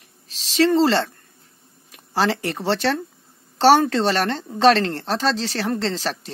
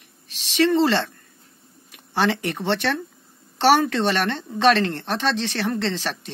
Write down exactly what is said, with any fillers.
Singular यानी एक वचन, काउंटेबल यानी गणनीय अर्थात जिसे हम गिन सकते हैं।